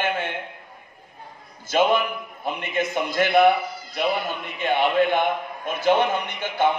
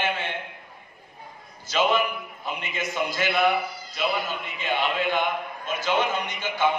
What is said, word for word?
में जवन हमनी के समझेला, जवन हमनी के आवेला और जवन हमनी का काम